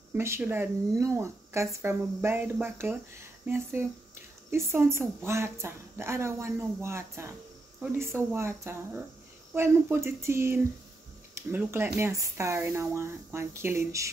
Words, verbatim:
I should have known, because from by the buckle, I say, this sounds so water. The other one no water. Oh, this so water. When I put it in, I look like me a star in a one, one killing show.